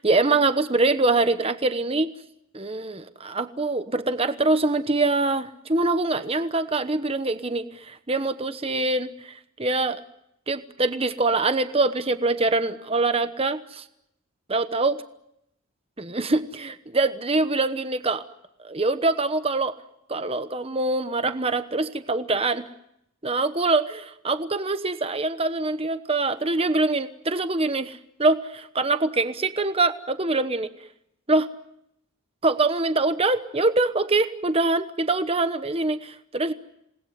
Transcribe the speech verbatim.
Ya emang aku sebenarnya dua hari terakhir ini mm, aku bertengkar terus sama dia. Cuman aku nggak nyangka Kak dia bilang kayak gini. Dia mutusin. Dia dia tadi di sekolahan itu habisnya pelajaran olahraga. Tahu-tahu dia, dia bilang gini Kak. Ya udah kamu kalau kalau kamu marah-marah terus kita udahan. Nah aku aku kan masih sayang Kak sama dia Kak. Terus dia bilang gini. Terus aku gini. Loh karena aku gengsi kan Kak. Aku bilang gini. Loh kok kamu minta udahan? Ya udah, oke, okay, udahan. Kita udahan sampai sini. Terus